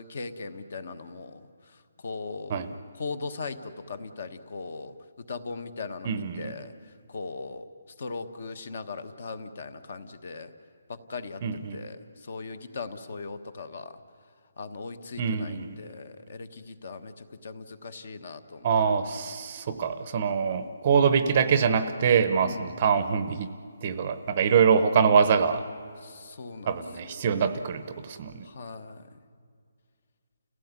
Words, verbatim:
経験みたいなのもこはい。うコードサイトとか見たりこう歌本みたいなのうんうんう見ん。てこうストロークしながら歌うみたいな感じでばっかりやっうんうてん。て、そういうギターの素養とかがあの追いついうんうてないんで、ん。エレキギターめちゃくちゃ難しいなと思いまああ、す。そっか。その、コード弾きだけじゃなくて、まあその単音弾きっていうか、なんかいろいろ他の技がそうなんで多分ね、す。必要になってくるってことですもんね。はい。